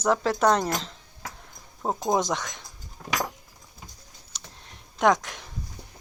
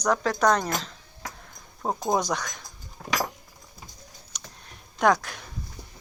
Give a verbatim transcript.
Запитання по козах. Так.